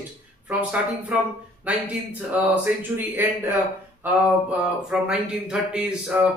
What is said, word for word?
from starting from nineteenth uh, century and uh, uh, uh, from nineteen thirties. Uh,